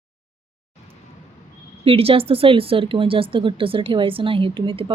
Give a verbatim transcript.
पीठ जास्त सैलसर किंवा जास्त घट्टसर ठेवायचं नाही. तुम्ही ते